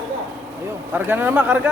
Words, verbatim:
Ayun, karga na naman, karga.